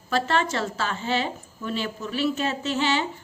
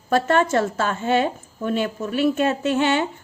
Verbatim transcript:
पता चलता है उन्हें पुल्लिंग कहते हैं।